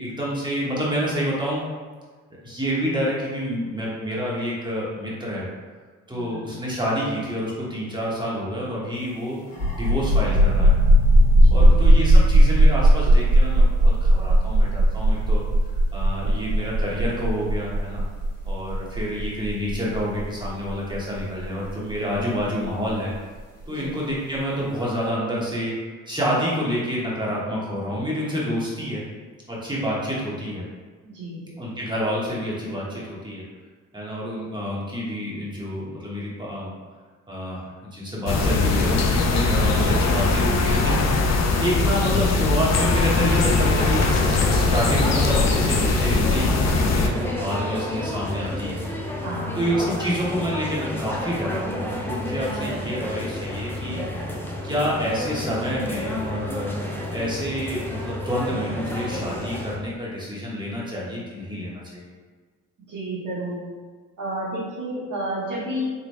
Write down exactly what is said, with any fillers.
एकदम से मतलब मैं ना सही बताऊँ, ये भी डर है क्योंकि मैं मेरा अभी एक मित्र है, तो उसने शादी की थी और उसको तीन चार साल हो गए और अभी वो डिवोर्स फाइल कर रहा है। और तो ये सब चीज़ें मेरे आस-पास देख के ना मैं बहुत घबराता हूँ, मैं डरता हूँ। एक तो अ, ये मेरा करियर का हो गया, है ना? और फिर ये कहीं नेचर का हो गया कि सामने वाला कैसा निकल जाए और जो मेरे आजू-बाजू माहौल है, तो इनको देख के मैं तो बहुत ज़्यादा अंदर से शादी को लेके नकारात्मक हो रहा हूँ। मेरी उनसे दोस्ती है, अच्छी बातचीत होती है, उनके घरवालों से भी अच्छी बातचीत होती है, है ना? और उन अ, उनकी भी जो मतलब मेरी पा अ, जिनसे बात चल रही है, उनसे मेरे घरवालों से अच्छी बातचीत होती है। तो एक ना मतलब शुरुआत में मेरे अंदर ये कभी-कभी स्टार्टिंग में मतलब अच्छे से चीज़ें नहीं होती हैं, फिर वो बाद में उसके सामने आती हैं। तो इन सब चीज़ों को मैं लेके मैं काफ़ी डरा हुआ हूँ। तो मुझे आपसे ये एडवाइस चाहिए कि क्या ऐसे समय में और ऐसे मतलब द्वंद में मुझे शादी करने का डिसीज़न लेना चाहिए कि नहीं लेना चाहिए? जी, ज़रूर। अ, देखिए अ, जब भी